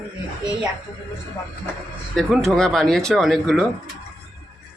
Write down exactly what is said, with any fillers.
এই এতগুলো সব বানিয়েছে। দেখুন ঠোঙা বানিয়েছে অনেকগুলো।